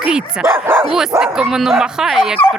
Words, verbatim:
киця. Хвостиком воно махає, як